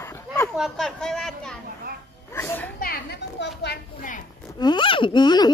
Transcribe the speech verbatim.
หัวก่อนค่อยว่ากันมึงแบบนั้นมึงหัวกวนกูแน่